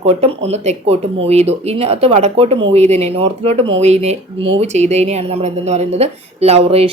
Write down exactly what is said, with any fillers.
വടക്കോട്ടും ഒന്ന് തെക്കോട്ടും മൂവ് ചെയ്തു. ഇതിനകത്ത് വടക്കോട്ട് മൂവ് ചെയ്തതിനെ നോർത്തിലോട്ട് മൂവ് ചെയ്യുന്ന മൂവ് ചെയ്തതിനെയാണ് നമ്മൾ എന്തെന്ന് പറയുന്നത് ലവ് റേഷ്യോ